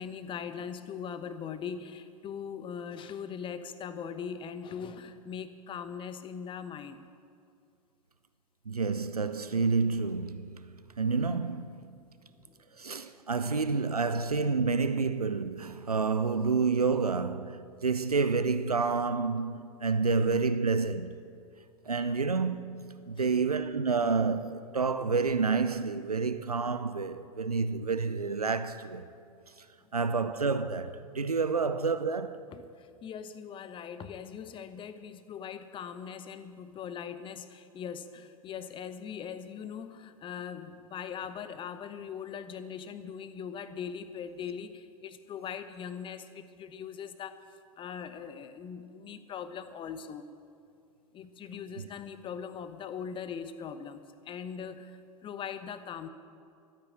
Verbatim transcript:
any guidelines to our body to uh, to relax the body and to make calmness in the mind. Yes, that's really true. And you know, I feel I've seen many people uh, who do yoga. They stay very calm and they're very pleasant. And you know, they even uh, talk very nicely, very calm way, very very relaxed way. I've observed that. Did you ever observe that? Yes, you are right. As you said that we provide calmness and politeness. Yes, yes. As we, as you know, uh, by our our older generation doing yoga daily, daily, it provide youngness. It reduces the uh, uh, knee problem also. It reduces the knee problem of the older age problems and uh, provide the calm.